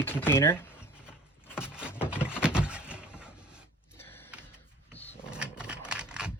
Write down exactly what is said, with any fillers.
container. So